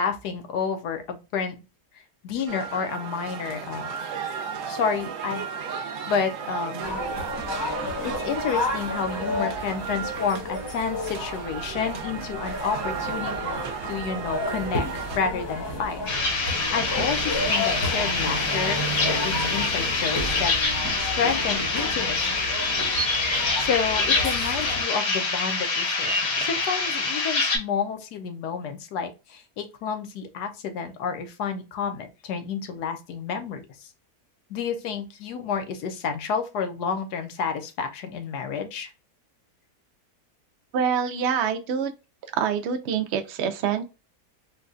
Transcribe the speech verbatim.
laughing over a burnt dinner or a minor. Uh, sorry, I. But um, it's interesting how humor can transform a tense situation into an opportunity to, you know, connect rather than fight. I've also seen that shared laughter with inside jokes that strengthen intimacy. So it reminds you of the bond that you share. Sometimes even small silly moments like a clumsy accident or a funny comment turn into lasting memories. Do you think humor is essential for long-term satisfaction in marriage? Well, yeah, I do. I do think it's essen-